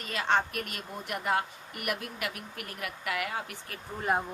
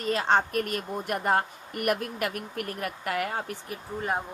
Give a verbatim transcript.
ये आपके लिए बहुत ज़्यादा लविंग डविंग फीलिंग रखता है, आप इसके ट्रू लव